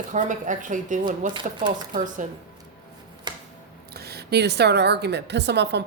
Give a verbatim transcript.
Karmic actually doing? What's the false person? Need to start an argument. Piss them off on